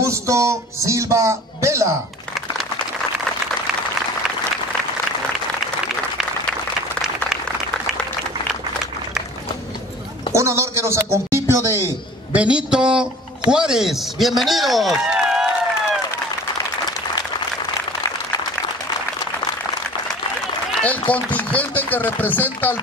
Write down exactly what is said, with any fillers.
Augusto Silva Vela. Un honor que nos acompañe de Benito Juárez. Bienvenidos. El contingente que representa al